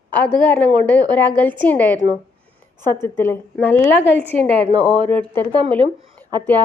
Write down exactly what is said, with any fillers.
അത് കാരണം കൊണ്ട് ഒരകൽച്ച ഉണ്ടായിരുന്നു. സത്യത്തിൽ നല്ല അകൽച്ച ഉണ്ടായിരുന്നു. ഓരോരുത്തർ തമ്മിലും അത്യാവശ്യം